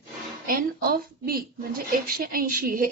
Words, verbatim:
N of बी म्हणजे एकशे ऐंशी हे